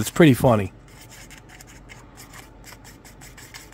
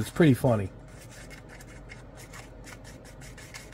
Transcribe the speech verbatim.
It's pretty funny.